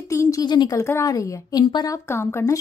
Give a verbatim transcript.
तीन चीजें निकल कर आ रही है, इन पर आप काम करना